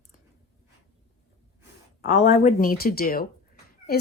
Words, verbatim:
All I would need to do